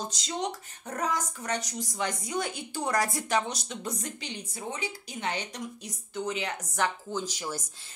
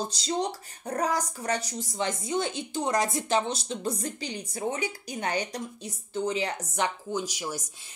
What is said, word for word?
Толчок, раз к врачу свозила, и то ради того, чтобы запилить ролик, и на этом история закончилась.